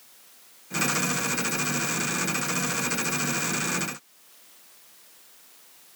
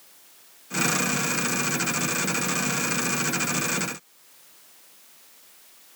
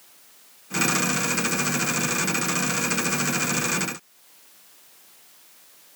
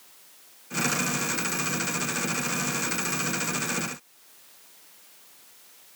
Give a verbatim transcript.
(no speech)